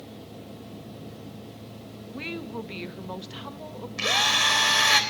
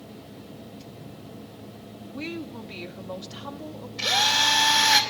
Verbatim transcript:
We will be her most humble.